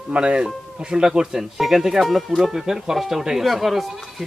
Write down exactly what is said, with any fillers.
মানে ফসলটা করছেন সেখান থেকে আপনার পুরো পেঁপের খরচটা উঠে গেছে।